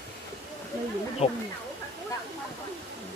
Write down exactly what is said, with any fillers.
หก